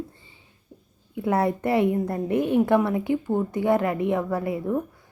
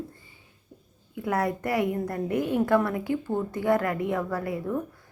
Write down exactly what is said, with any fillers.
ఇలా అయితే అయ్యిందండి. ఇంకా మనకి పూర్తిగా రెడీ అవ్వలేదు.